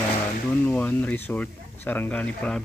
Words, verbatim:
uh, Lunwan Resort, Sarangani Province.